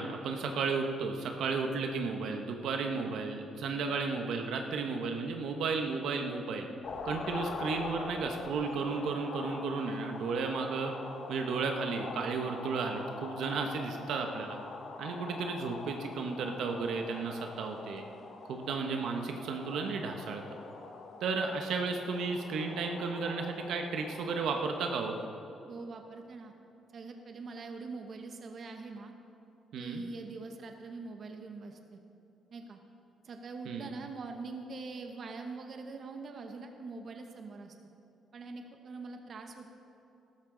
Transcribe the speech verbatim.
आपण सकाळी उठतो. सकाळी उठलं की मोबाईल, दुपारी मोबाईल, संध्याकाळी मोबाईल, रात्री मोबाईल म्हणजे मोबाईल, मोबाईल, मोबाईल. कंटिन्यू स्क्रीनवर नाही का स्क्रोल करून, करून, करून, करून आहे ना डोळ्यामागं म्हणजे डोळ्याखाली काळी वर्तुळं आलीत. खूप जण असे दिसतात आपल्याला आणि कुठेतरी झोपेची कमतरता वगैरे त्यांना सतावते. खूपदा म्हणजे मानसिक संतुलनही ढासळतं. तर अशा वेळेस तुम्ही स्क्रीन टाईम कमी करण्यासाठी काही ट्रिक्स वगैरे वापरता का हो? हो, वापरते ना. सगळ्यात पहिले मला एवढी मोबाईलची सवय आहे ना, हं. की दिवस-रात्र मी मोबाईल घेऊन बसते, नाही का. सकाळी उठलं ना, हं. मॉर्निंग ते व्यायाम वगैरे तर राहून द्या बाजूला, मोबाईलच समोर असतो. पण ह्याने खूप मला त्रास होतो.